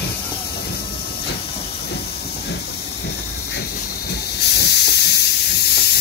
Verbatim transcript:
(no speech)